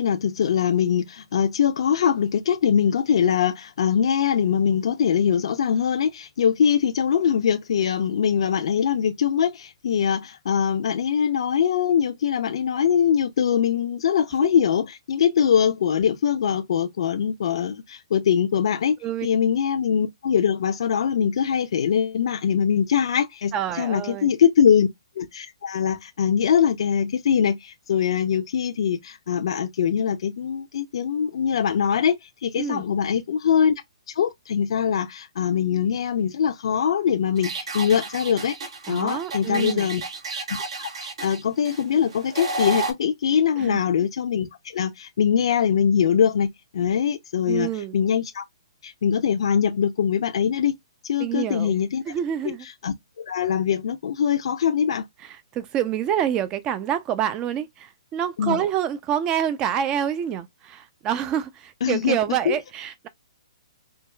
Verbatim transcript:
là thực sự là mình, ờ, chưa có học được cái cách để mình có thể là, ờ, nghe để mà mình có thể là hiểu rõ ràng hơn ấy. Nhiều khi thì trong lúc làm việc thì, ờ, mình và bạn ấy làm việc chung ấy, thì, ờ, ờ, bạn ấy nói ơ, nhiều khi là bạn ấy nói nhiều từ mình rất là khó hiểu, những cái từ của địa phương của của của của của tỉnh của bạn ấy, Ừ. thì mình nghe mình không hiểu được và sau đó là mình cứ hay phải lên mạng để mà mình tra ấy, để Trời xem là cái ơi! những cái từ là là, à, nghĩa là cái cái gì này. Rồi, à, nhiều khi thì, à, bạn, kiểu như là, cái cái tiếng như là bạn nói đấy, thì cái giọng Ừm. của bạn ấy cũng hơi nặng chút, thành ra là, à, mình, ờ, nghe mình rất là khó để mà mình mình nhận ra được ấy. Đó, Đó, thành ra bây ừm. giờ ờ, có cái không biết là có cái cách gì hay có cái kỹ năng nào để cho mình có thể là mình nghe để mình hiểu được này, đấy, rồi, ờ, Ừm. mình nhanh chóng mình có thể hòa nhập được cùng với bạn ấy nữa đi, chứ Mình cứ tình hiểu. hình như thế này thì, ờ, là làm việc nó cũng hơi khó khăn ấy bạn. Thực sự mình rất là hiểu cái cảm giác của bạn luôn ấy. Nó khó Ừm. hơn khó nghe hơn cả ai eo ấy chứ nhỉ? Đó, kiểu, kiểu vậy ấy. Đ